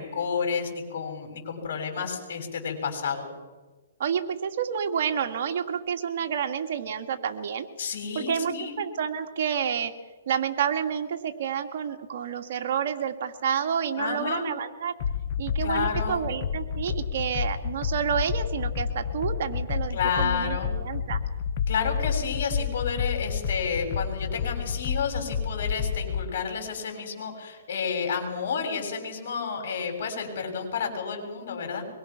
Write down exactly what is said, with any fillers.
rencores ni con ni con problemas, este, del pasado. Oye, pues eso es muy bueno, ¿no? Yo creo que es una gran enseñanza también, porque Sí, hay muchas sí. personas que lamentablemente se quedan con con los errores del pasado y no logran Ajá, avanzar. Y qué bueno que tu claro, abuelita sí, y que no solo ella, sino que hasta tú también te lo dejó como una claro. enseñanza. Claro que sí, así poder, eh, este, cuando yo tenga mis hijos, así poder, este, inculcarles ese mismo, eh, amor y ese mismo, eh, pues, el perdón para todo el mundo, ¿verdad?